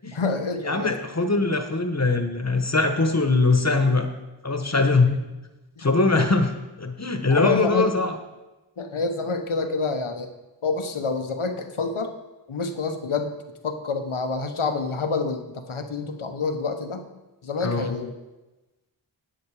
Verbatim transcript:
يا عم خدوا ال... خدوا ال- ال- السهم، كوسوا السهم بقى، خلاص مش عايزينهم. خدوهم يا عم. اللي هو هو الموضوع الزمالك، صعب. هي الزمالك كده كده يعني. هو بص، لو الزمالك اتفلتر ومسكوا ناس بجد بتفكر، مع مالهاش دعوه بالهبل والتفاهات اللي انتوا بتعملوها دلوقتي ده، الزمالك اه. هيقوم.